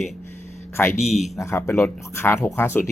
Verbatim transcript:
ขายดีนะครับเป็นรถคาร์หกห้าศูนย์